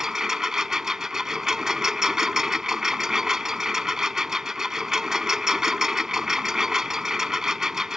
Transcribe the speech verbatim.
(no speech)